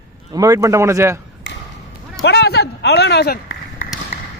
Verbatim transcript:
ரொம்ப வெயிட் பண்ணிட்டேன் மனோஜ். போடா வசந்த், அவ்வளோதான் வசந்த்.